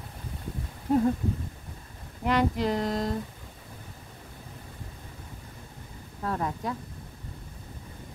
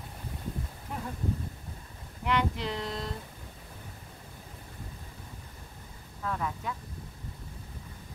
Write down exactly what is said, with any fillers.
Nyancu. Kau raja?